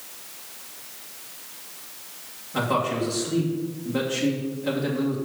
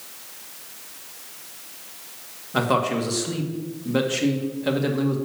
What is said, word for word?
I thought she was asleep, but she evidently was